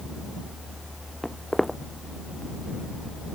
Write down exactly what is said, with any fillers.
(no speech)